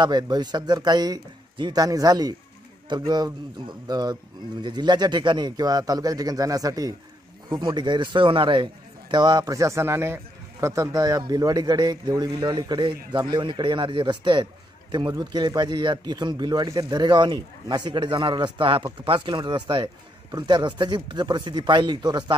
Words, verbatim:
आहेत. भविष्यात जर काही जीवितहानी झाली तर म्हणजे जिल्ह्याच्या ठिकाणी किंवा तालुक्याच्या ठिकाणी जाण्यासाठी खूप मोठी गैरसोय होणार आहे. तेव्हा प्रशासनाने प्रथमतः या बिलवाडीकडे, देवळी बिलवाडीकडे, जांभलेवाडीकडे येणारे जे रस्ते आहेत ते मजबूत केले पाहिजे. या इथून बिलवाडी ते दरेगावानी नाशिककडे जाणारा रस्ता हा फक्त पाच किलोमीटर रस्ता आहे, परंतु त्या रस्त्याची जर परिस्थिती पाहिली तो रस्ता